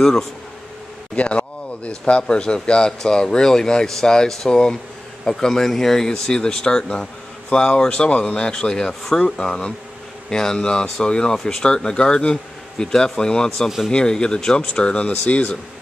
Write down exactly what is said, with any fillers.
Beautiful. Again, all of these peppers have got uh, really nice size to them. I'll come in here, you can see they're starting to flower. Some of them actually have fruit on them. And uh, so, you know, if you're starting a garden, you definitely want something here. You get a jump start on the season.